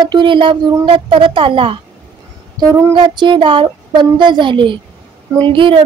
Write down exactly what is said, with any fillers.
तुरीला तुरुंगात परत आला. तुरुंगाचे दार बंद झाले. मुलगी